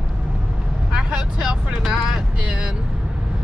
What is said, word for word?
Our hotel for tonight in